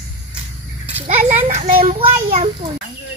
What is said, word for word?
Lala nak main buaya pun.